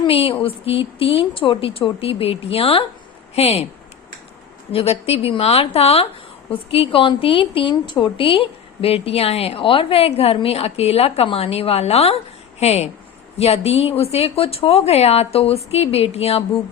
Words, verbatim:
में उसकी तीन छोटी छोटी बेटियां हैं। जो व्यक्ति बीमार था उसकी कौन थी? तीन छोटी बेटियां हैं और वह घर में अकेला कमाने वाला है। यदि उसे कुछ हो गया तो उसकी बेटियां भूख